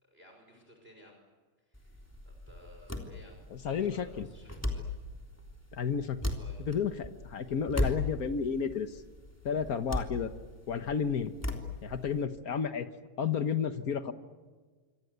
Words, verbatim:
يا عم جيب فطور تاني يا عم. بس عايزين نشكل عايزين نشكل انت بتقول كميه قليله علينا كده فاهمني ايه ندرس ثلاثة أربعة كده وهنحل منين؟ يعني حتى جبنا الف... يا عم عادي قدر جبنا الفطيره خط